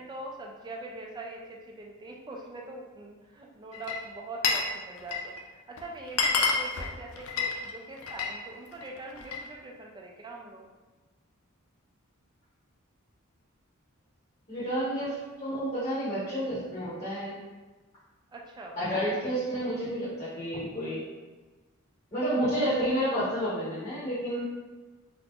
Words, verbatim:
तो सब्जियां भी ढेर सारी अच्छी अच्छी मिलती है उसमें तो नो डाउट बहुत ही अच्छी मिल जाती है। अच्छा मैं ये भी देख सकते हैं कि जो गेस्ट आए तो उनको रिटर्न गिफ्ट भी प्रेफर करें क्या हम लोग? रिटर्न गिफ्ट तो पता नहीं बच्चों के उसमें होता है, अच्छा एडल्ट के उसमें मुझे नहीं लगता कि कोई, मतलब मुझे ऐसे, ये मेरा पर्सनल ओपिनियन है, लेकिन